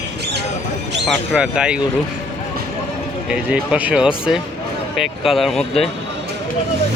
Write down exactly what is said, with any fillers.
পাটরা গাই গরু এই যে পাশে আছে প্যাক কাদার মধ্যে।